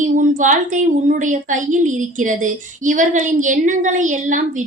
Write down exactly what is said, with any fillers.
உன் வாழ்க்கை உன்னுடைய கையில் இருக்கிறது. இவர்களின் எண்ணங்களை எல்லாம்